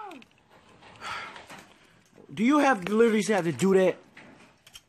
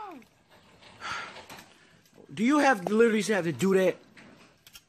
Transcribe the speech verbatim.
Do you have to literally have to do that?